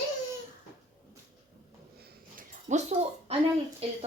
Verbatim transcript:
بصوا انا